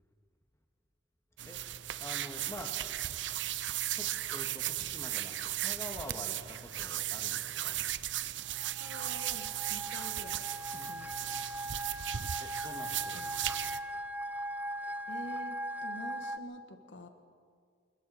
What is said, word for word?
で、あのまあと、えー、と徳島じゃなくて香川は行ったことあるんですか？香川はにかいぐらい。え、どんなところですか？えーと直島とか